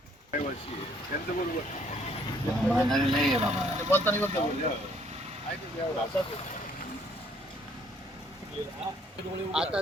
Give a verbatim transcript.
नाही बोलताना योग्य बोलले आता